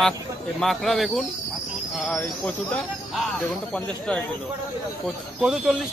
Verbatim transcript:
মাখড়া বেগুন আর কচুটা, বেগুনটা পঞ্চাশ টাকা কিলো, কচু চল্লিশ